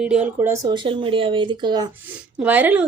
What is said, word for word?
వీడియోలు కూడా social media వేదికగా వైరల్